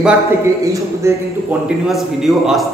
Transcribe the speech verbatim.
এবার থেকে এই সপ্তাহে কিন্তু কন্টিনিউয়াস ভিডিও আসবে।